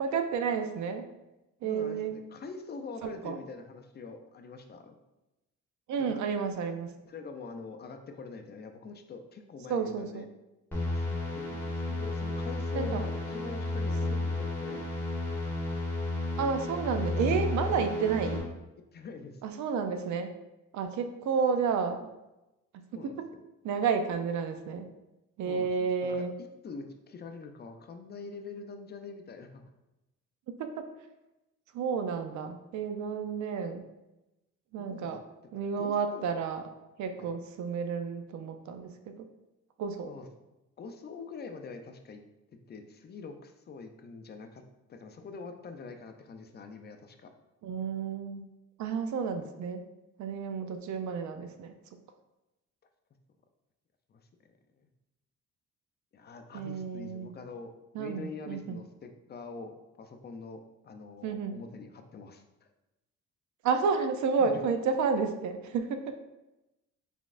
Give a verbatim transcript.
分かってないですね。えただあれですね、ー、階層が分かれてるみそっか。たいな話をありました。なんか、うん、あります、あります。なんかもうあの、上がってこれないみたいな。いや、僕もちょっと結構前そうに見たんで、そうそう。そうなんですよ。でもその階層のなんか、一番下に行ったの僕行ってないんですよ。ああ、そうなんで、えー、まだ行ってない？行ってないです。あ、そうなんですね。あ、結構、じゃあ、そうなんですよ。長い感じなんですね。そうなんですよ。だから、えいつ打ち切られるかわかんないレベルなんじゃねみたいな。ー、そうなんだ。えー、残念。なんどうなっか、てた見終わっご層、たら結はい。構進めれると思ったんですけど。こそ。そうなんです。ご層ぐらいまでは確か行ってて、次ろく層行くんじゃなかったから、そこで終わったんじゃないかなって感じですね、アニメは確か。うーん。ああ、そうなんですね。アニメも途中までなんですね。そっか。確かそうだった気がしますね。いやー、えアビスいいですよ。ー、僕あの、メイドイなん、ンアビスうんうん。のステッカーをパソコンの、あのーうんうん。表に貼ってます。あ、そうなん、すごい。めっちゃファンですね。